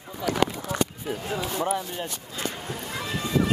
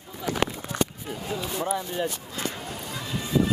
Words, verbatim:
Брайан, блядь.